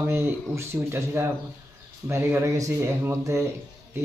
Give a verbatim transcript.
আমি উঠছি উঠটা সেটা বাইরে ঘরে গেছি এর মধ্যে